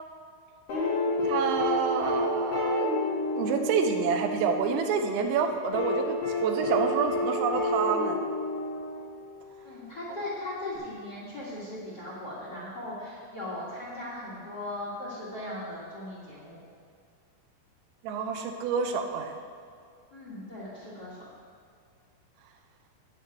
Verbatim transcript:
他，你说这几年还比较火，因为这几年比较火的，我就我在小红书上总能刷到他们。嗯，他这他这几年确实是比较火的，然后有参加很多各式各样的综艺节目。然后是歌手哎。嗯，对的，是歌手。